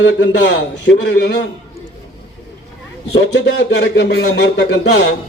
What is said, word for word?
ಶಿಬಿರಗಳನ್ನ ಸ್ವಚ್ಛತಾ ಕಾರ್ಯಕ್ರಮಗಳನ್ನ ಮಾಡ್ತಕ್ಕಂಥ